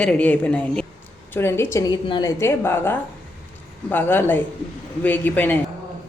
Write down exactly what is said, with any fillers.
Ready అయిపోయినాయండి. చూడండి, శనగిత్తనాలు అయితే బాగా బాగా లై వేగిపోయినాయి.